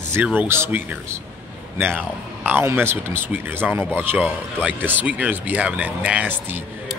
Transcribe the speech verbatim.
zero sweeteners. Now, I don't mess with them sweeteners. I don't know about y'all. Like, the sweeteners be having that nasty